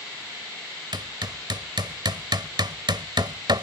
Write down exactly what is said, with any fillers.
(no speech)